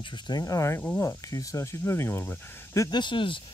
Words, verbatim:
Interesting. All right. Well, look, she's uh, she's moving a little bit. This is